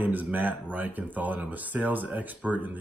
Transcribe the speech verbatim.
My name is Matt Reichenfeld, and I'm a sales expert in the